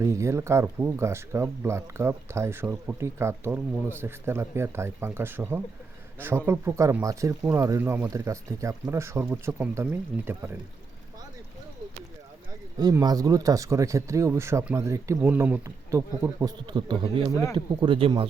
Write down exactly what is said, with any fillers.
মৃগেল, কার্পু, ঘাস cup, blood carp, থাই সরপুঁটি, কাতল, মনোসেক্স, তেলাপিয়া, থাই পাঙ্কাস সহ সকল প্রকার মাছের পোনা রেণু আমাদের কাছ থেকে আপনারা সর্বোচ্চ কম দামে নিতে পারেন। এই মাছগুলো চাষ করার ক্ষেত্রে অবশ্যই আপনাদের একটি বন্যামুক্ত পুকুর প্রস্তুত করতে হবে। এমন একটি পুকুরে যে মাছ